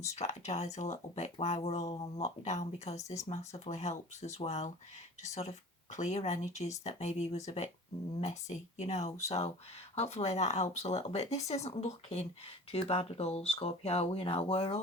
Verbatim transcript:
strategize a little bit while we're all on lockdown, because this massively helps as well to sort of clear energies that maybe was a bit messy, you know. So hopefully that helps a little bit. This isn't looking too bad at all, Scorpio. You know, we're all